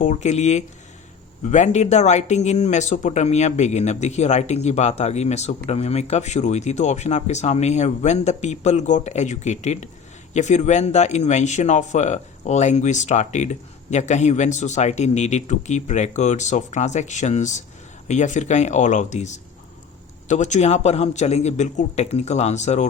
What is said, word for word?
Four के लिए When did the writing in Mesopotamia begin? अब देखिए राइटिंग की बात आ गई, मेसोपोटामिया में कब शुरू हुई थी, तो ऑप्शन आपके सामने है When the people got educated, या फिर When the invention of language started, या कहीं When society needed to keep records of transactions, या फिर कहीं all of these। तो बच्चों यहाँ पर हम चलेंगे बिल्कुल टेक्निकल आंसर और